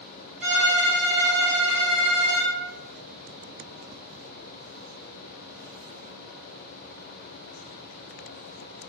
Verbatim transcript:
(no speech)